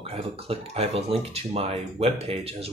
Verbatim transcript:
I have a click. I have a link to my webpage as